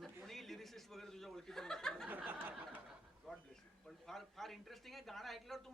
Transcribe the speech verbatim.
कोणी लिरिसिस्ट वगैरे तुझ्या ओळखीचं नसतं. God bless you. पण फार फार इंटरेस्टिंग आहे. गाणं ऐकल्यावर